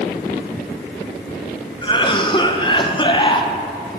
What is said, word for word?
(no speech)